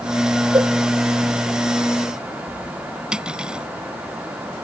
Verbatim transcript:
(no speech)